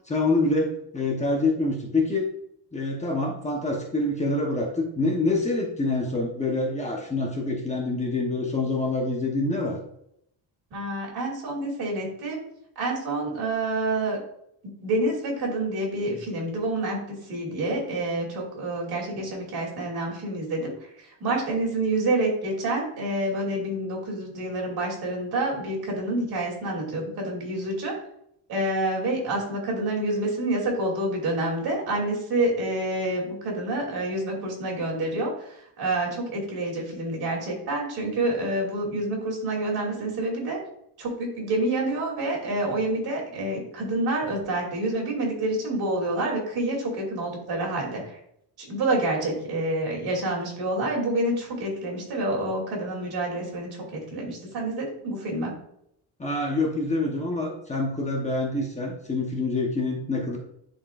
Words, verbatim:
Sen onu bile e, tercih etmemiştin. Peki e, tamam, fantastikleri bir kenara bıraktık. Ne, ne seyrettin en son? Böyle ya şundan çok etkilendim dediğin, böyle son zamanlarda izlediğin ne var? Aa, en son ne seyrettim? En son eee, Deniz ve Kadın diye bir film. The Woman and the Sea diye eee, çok eee, gerçek yaşam hikayesinden eden bir film izledim. Marş Denizi'ni yüzerek geçen eee, böyle bin dokuz yüzlü yılların başlarında bir kadının hikayesini anlatıyor. Bu kadın bir yüzücü. Eee, ve aslında kadınların yüzmesinin yasak olduğu bir dönemde annesi eee, bu kadını eee, yüzme kursuna gönderiyor. Eee, çok etkileyici bir filmdi gerçekten. Çünkü eee, bu yüzme kursuna göndermesinin sebebi de çok büyük bir gemi yanıyor ve eee, o gemide eee, kadınlar özellikle yüzme bilmedikleri için boğuluyorlar ve kıyıya çok yakın oldukları halde. Çünkü bu da gerçek eee, yaşanmış bir olay. Bu beni çok etkilemişti ve o, o kadının mücadelesi beni çok etkilemişti. Sen izledin mi bu filmi? Ha, yok izlemedim ama sen bu kadar beğendiysen, senin film zevkinin ne kadar